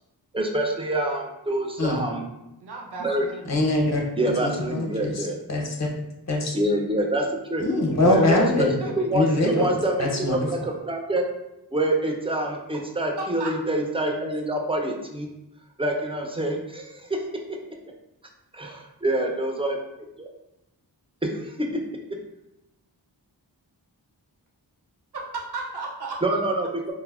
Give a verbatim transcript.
especially um those um. Not Vaseline. Eyeliner. Yeah, Vaseline. Yeah, yeah. That's that. That's yeah, yeah. That's the trick. Mm, well rounded individual. That's wonderful. Like a blanket where it um it starts healing, then it starts healing up on your teeth, like you know what I'm saying. Yeah, those are. No, no, no. Because